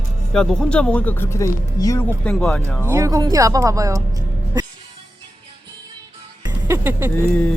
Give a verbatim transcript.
야, 너 혼자 먹으니까 그렇게 된 이율곡 된 거 아니야? 이율곡님 아빠 봐봐요. 이...